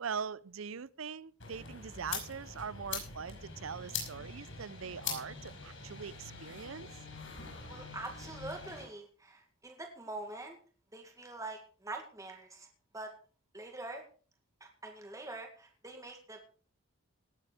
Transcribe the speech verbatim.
Well, do you think dating disasters are more fun to tell as stories than they are to actually experience? Well, absolutely. In that moment, they feel like nightmares, but later, I mean later, they make the